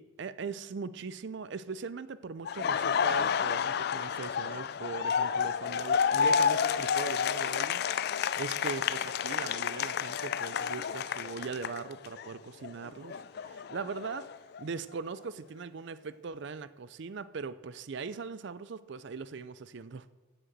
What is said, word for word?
E- Es muchísimo, especialmente por muchas recetas que las inteligencias, por ejemplo, cuando lees a muchos frijoles, ¿no? De olla, es que pues aquí la mayoría de la gente pues busca su olla de barro para poder cocinarlos. La verdad, desconozco si tiene algún efecto real en la cocina, pero pues si ahí salen sabrosos, pues ahí lo seguimos haciendo.